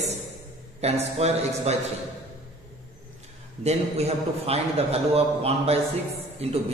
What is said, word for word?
tan square x by three. Then we have to find the value of one by six into b